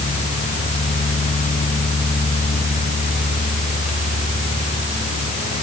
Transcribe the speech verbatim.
(no speech)